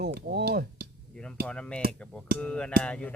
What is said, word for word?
ลูกโอ้ยอยู่น้ำพอน้ำแม่กับบ่คือนะอยู่